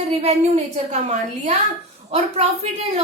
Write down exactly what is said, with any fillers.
revenue nature का मान लिया और प्रॉफिट एंड